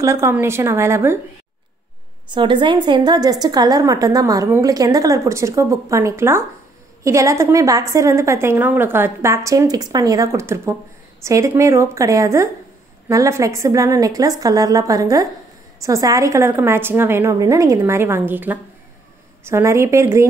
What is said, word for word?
color combination available. So design same da, just color mattum da maarum. Ungalku endha color pidichirukko book panikalam. Idu ellathukkume back side vandu pathina ungalku back chain fix panni da kuduthirpom. So edukkume rope kedaiyadhu. Nalla flexible ana necklace color la parunga. So saree color ku matching ah venum appadina neenga indha mari vaangikalam. So nariya per green